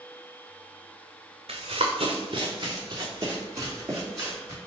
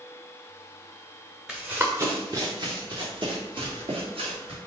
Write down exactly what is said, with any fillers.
(no speech)